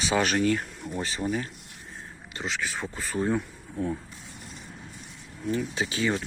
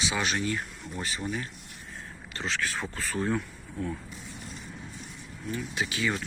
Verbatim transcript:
Сажені, ось вони. Трошки сфокусую. О. Такі от